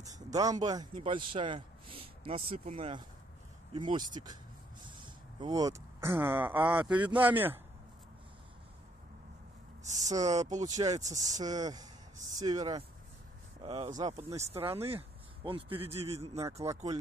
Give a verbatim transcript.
дамба небольшая, насыпанная, и мостик. Вот. А перед нами, с, получается, с, с северо-западной стороны, он впереди видно колокольня